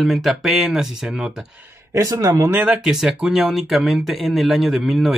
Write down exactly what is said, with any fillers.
realmente apenas si se nota. Es una moneda que se acuña únicamente en el año de mil novecientos